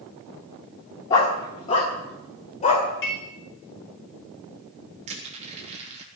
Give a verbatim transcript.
(no speech)